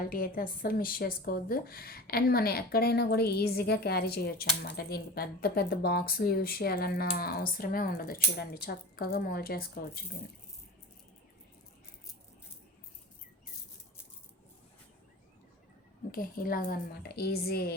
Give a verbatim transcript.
Quality అయితే అస్సలు miss చేసుకోవద్దు. అండ్ మనం ఎక్కడైనా కూడా ఈజీగా క్యారీ చేయొచ్చు అనమాట. దీనికి పెద్ద పెద్ద బాక్సులు యూజ్ చేయాలన్న అవసరమే ఉండదు. చూడండి చక్కగా మోల్డ్ చేసుకోవచ్చు దీన్ని. ఓకే ఇలాగనమాట ఈజీ